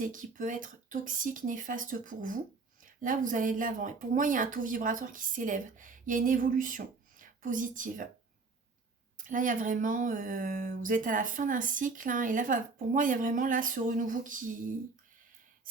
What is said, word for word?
et qui peut être toxique, néfaste pour vous, là vous allez de l'avant. Et pour moi, il y a un taux vibratoire qui s'élève. Il y a une évolution positive. Là, il y a vraiment, euh, vous êtes à la fin d'un cycle, hein, et là, pour moi, il y a vraiment là ce renouveau qui,